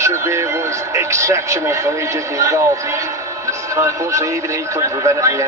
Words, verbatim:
Shabir was exceptional for Egypt in goal. Unfortunately, even he couldn't prevent it in the end.